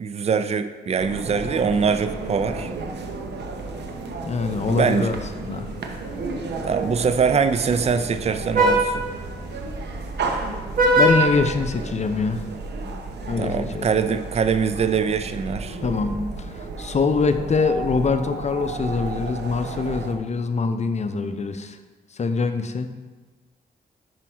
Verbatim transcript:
Yüzlerce, ya yüzlerce değil, onlarca kupa var. Yani olabilir bence. Aslında. Ya bu sefer hangisini sen seçersen olsun. Ben Lev Yashin'i seçeceğim ya. Öyle tamam. Kalede, kalemizde Lev Yashin var. Tamam. Sol bekte Roberto Carlos yazabiliriz, Marcelo yazabiliriz, Maldini yazabiliriz. Sence hangisi?